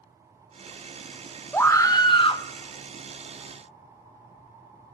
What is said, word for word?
(no speech)